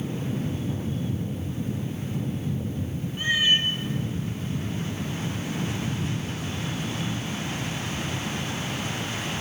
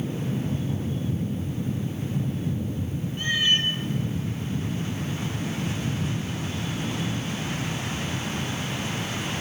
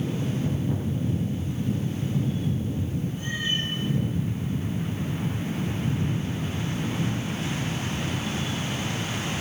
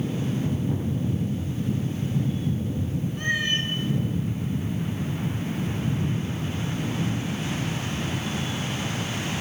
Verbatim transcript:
(no speech)